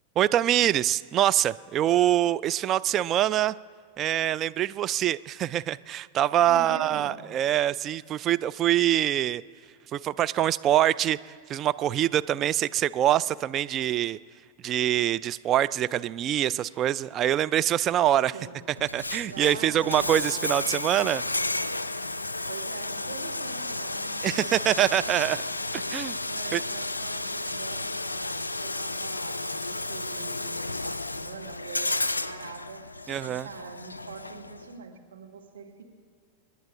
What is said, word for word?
Oi, Tamires. Nossa, eu esse final de semana é, lembrei de você. Tava, é, assim, fui, fui, fui, fui praticar um esporte, fiz uma corrida também. Sei que você gosta também de, de, de esportes, de academia, essas coisas. Aí eu lembrei de você na hora. E aí, fez alguma coisa esse final de semana? Aham. Cara, no esporte é impressionante. Quando você